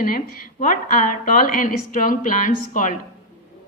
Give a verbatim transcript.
है, what are tall and strong plants called?